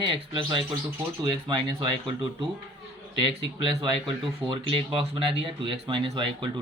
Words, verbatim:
x plus Y equal to four, to x minus Y equal to to, तो x plus Y equal to four के लिए एक box बना दिया, to x minus Y equal to